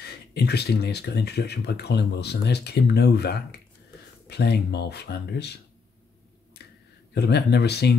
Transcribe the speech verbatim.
Interestingly, it's got an introduction by Colin Wilson. There's Kim Novak playing Moll Flanders. Gotta admit, I've never seen